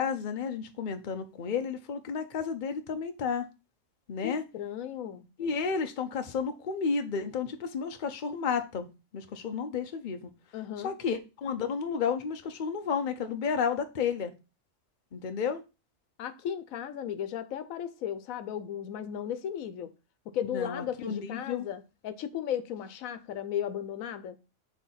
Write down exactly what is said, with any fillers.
casa, né? A gente comentando com ele, ele falou que na casa dele também tá, Que né? estranho. E eles estão caçando comida. Então, tipo assim, meus cachorros matam. Meus cachorros não deixam vivo. Só Aham. que estão andando num lugar onde meus cachorros não vão, né? Que é no beiral da telha. Entendeu? Aqui em casa, amiga, já até apareceu, sabe? Alguns, mas não nesse nível. Porque do Não, lado aqui aqui o de nível. casa é tipo meio que uma chácara, meio abandonada.